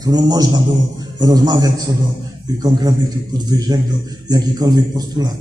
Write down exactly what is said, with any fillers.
którą można było rozmawiać co do konkretnych tych podwyżek, do jakichkolwiek postulatów.